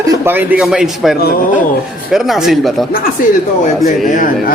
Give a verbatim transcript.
Baka hindi ka ma-inspire. Oo. Pero nakasil ba to? Nakasil to, eh, Glenn. Ayan.